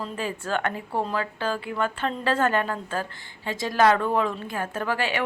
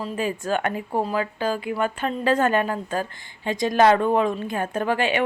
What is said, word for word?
द्यायचं आणि कोमट किंवा थंड झाल्यानंतर ह्याचे लाडू वळून घ्या. तर बघा